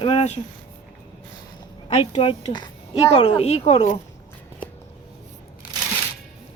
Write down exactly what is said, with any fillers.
এবার আসো, আইটু আইটু ই করো ই করো